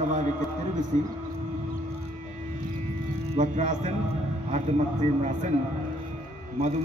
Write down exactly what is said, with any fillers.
ಭಾಗಕ್ಕೆ ತಿರುಗಿಸಿ ವಕ್ರಾಸನ್, ಅರ್ಧ ಮತ್ಸ್ಯೇಂದ್ರಾಸನ್, ಮಧು